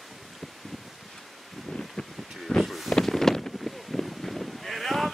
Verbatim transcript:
(no speech)